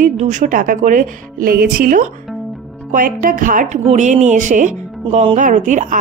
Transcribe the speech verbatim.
দুশো টাকা করে লেগেছিল। কয়েকটা ঘাট ঘুরিয়ে নিয়ে এসে গঙ্গা আরতির